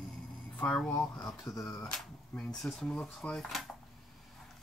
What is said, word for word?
firewall out to the main system, it looks like.